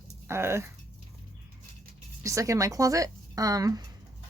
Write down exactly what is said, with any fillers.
uh, just like in my closet. Um,